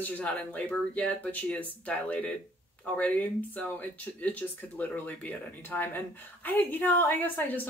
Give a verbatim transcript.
She's not in labor yet, but she is dilated already, so it, it just could literally be at any time. And I, you know, I guess I just